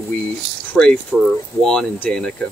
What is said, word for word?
We pray for Juan and Danica.